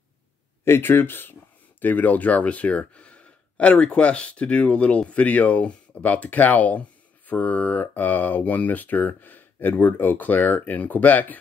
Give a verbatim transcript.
Hey troops, David L. Jarvis here. I had a request to do a little video about the cowl for uh, one Mister Edward Auclair in Quebec.